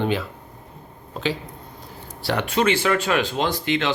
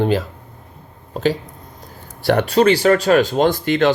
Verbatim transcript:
十秒 ，OK。So two researchers once did a